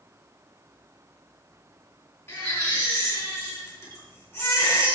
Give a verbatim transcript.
(no speech)